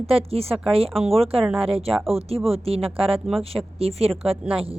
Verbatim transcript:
म्हणतात की सकाळी आंघोळ करणाऱ्याच्या अवतीभोवती नकारात्मक शक्ती फिरकत नाही.